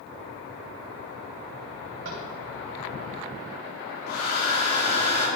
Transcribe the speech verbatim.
(no speech)